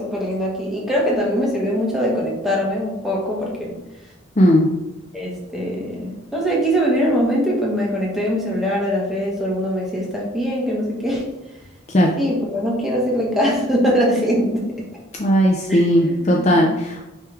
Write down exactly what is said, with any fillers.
súper linda aquí. Y creo que también me sirvió mucho de conectarme un poco porque, Mm. este, no sé, quise vivir el momento y pues me conecté a mi celular, de las redes, todo el mundo me decía, ¿estás bien? Que no sé qué. Claro. Sí, porque no quiero hacerle caso a la gente. Ay, sí, total.